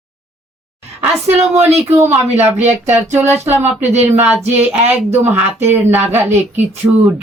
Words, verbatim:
আসসালামু আলাইকুম, আমি লাভলি আক্তার চলে আসলাম আপনাদের মাঝে একদম হাতের নাগালে কিছু